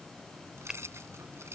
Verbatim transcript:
(no speech)